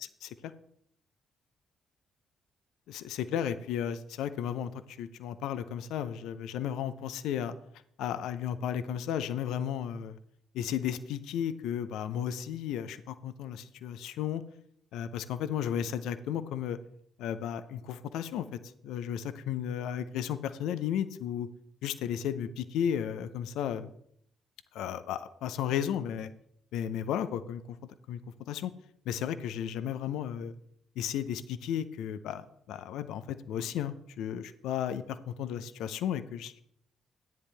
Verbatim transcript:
C'est c'est clair. C'est c'est clair et puis, heu, c'est vrai que maintenant, maintenant que tu tu m'en parles comme ça, j'avais jamais vraiment pensé à à à lui en parler comme ça. Jamais vraiment, heu, essayé d'expliquer que, bah, moi aussi, heu, je suis pas content de la situation. Heu, parce qu'en fait, moi, je voyais ça directement comme, heu heu, bah, une confrontation, en fait. Heu, je voyais ça comme une, heu, agression personnelle limite où juste elle essayait de me piquer, heu, comme ça, heu Heu, bah, pas sans raison, mais mais mais voilà quoi, comme une confronta comme une confrontation. Mais c'est vrai que j'ai jamais vraiment, heu, essayé d'expliquer que, bah bah, ouais, bah, en fait, moi aussi, hein, je je suis pas hyper content de la situation et que j